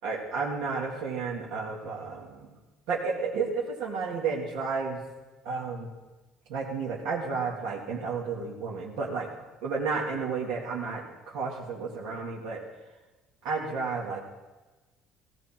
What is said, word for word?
I, I'm not a fan of, um, like, if, if it's somebody that drives, um, like me, like, I drive like an elderly woman, but like, but not in a way that I'm not cautious of what's around me, but I drive like